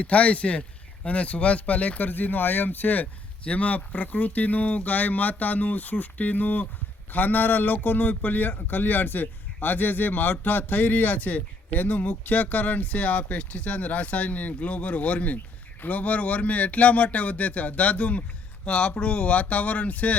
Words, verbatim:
થાય છે અને સુભાષ પાલેકરજીનો આયમ છે જેમાં પ્રકૃતિનું, ગાય માતાનું, સૃષ્ટિનું, ખાનારા લોકોનું કલ્યાણ છે. આજે જે માવઠા થઈ રહ્યા છે એનું મુખ્ય કારણ છે આ પેસ્ટિસાઇડ, રાસાયણિક, ગ્લોબલ વોર્મિંગ. ગ્લોબલ વોર્મિંગ એટલા માટે વધે છે, અધાધું આપણું વાતાવરણ છે